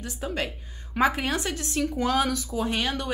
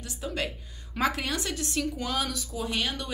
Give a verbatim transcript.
também. Uma criança de cinco anos correndo